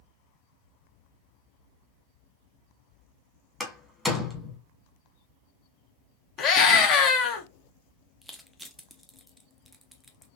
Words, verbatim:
(no speech)